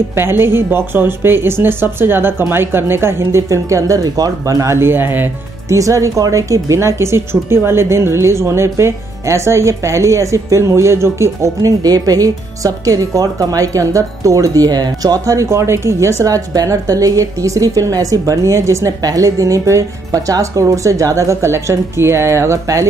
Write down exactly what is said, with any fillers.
पहले ही box office पे इसने सबसे ज़्यादा कमाई करने का हिंदी फिल्म के अंदर रिकॉर्ड बना लिया है। तीसरा रिकॉर्ड है कि बिना किसी छुट्टी वाले दिन रिलीज होने पे ऐसा ये पहली ऐसी फिल्म हुई है जो कि ओपनिंग डे पे ही सबके रिकॉर्ड कमाई के अंदर तोड़ दी है। चौथा रिकॉर्ड है कि यश राज बैनर तले ये तीसरी फिल्म ऐसी बनी है जिसने पहले दिन ही पे पचास करोड़ से ज्यादा का कलेक्शन किया है। अगर पहली